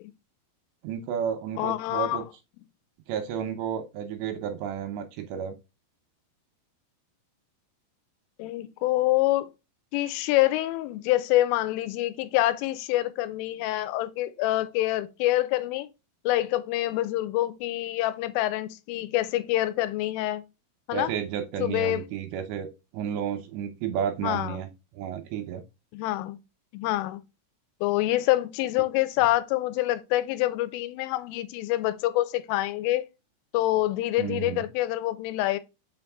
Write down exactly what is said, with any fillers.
उनका उनको थोड़ा हाँ। कुछ कैसे उनको एजुकेट कर पाए हम अच्छी तरह। इनको कि शेयरिंग, जैसे मान लीजिए कि क्या चीज शेयर करनी है, और कि केयर केयर करनी, लाइक अपने बुजुर्गों की या अपने पेरेंट्स की कैसे केयर करनी है है ना। कैसे इज्जत करनी है सुबह। उनकी, कैसे उन लोगों उनकी बात माननी है। हाँ हाँ ठीक है। हाँ हाँ। तो ये सब चीजों के साथ मुझे लगता है कि जब रूटीन में हम ये चीजें बच्चों को सिखाएंगे, तो धीरे हम्म धीरे हम्म। करके अगर वो अपनी लाइफ